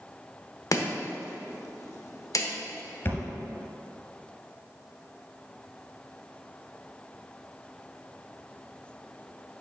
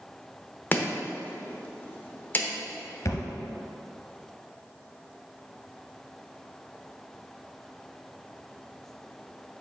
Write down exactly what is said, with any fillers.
(no speech)